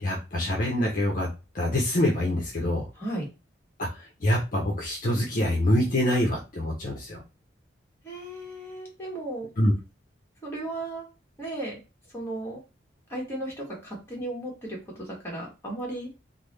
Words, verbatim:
やっぱ喋んなきゃよかったで済めばいいんですけど、はい。あ、やっぱ僕人付き合い向いてないわって思っちゃうんですよ。へえ、でも、うん。それはね、その、相手の人が勝手に思ってることだから、あまり